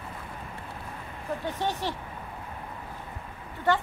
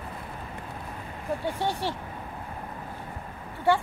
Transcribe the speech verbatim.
Só P C C. Tu tá